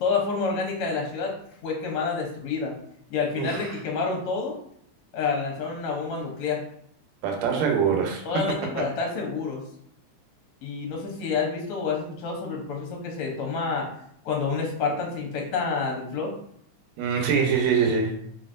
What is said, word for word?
toda forma orgánica de la ciudad fue quemada, destruida. Y al final de que quemaron todo, uh, lanzaron una bomba nuclear. Para estar seguros. Solamente para estar seguros. Y no sé si has visto o has escuchado sobre el proceso que se toma cuando un Spartan se infecta de flor. Mm, sí, sí, sí, sí, sí.